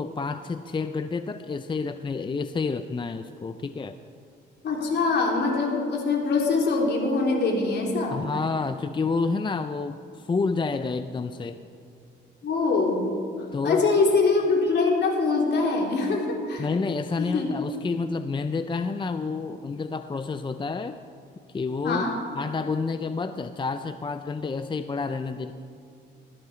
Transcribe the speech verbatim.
तो पाँच से छः घंटे तक ऐसे ही रखने ऐसे ही रखना है उसको, ठीक है। अच्छा, मतलब उसमें प्रोसेस होगी वो होने देनी है ऐसा? हाँ, क्योंकि वो है ना वो फूल जाएगा एकदम से। वो तो अच्छा, इसीलिए भटूरा इतना फूलता है। नहीं नहीं, ऐसा नहीं होता। उसकी मतलब मैदे का है ना वो अंदर का प्रोसेस होता है कि वो हाँ। आटा गूंदने के बाद चार से पाँच घंटे ऐसे ही पड़ा रहने दे।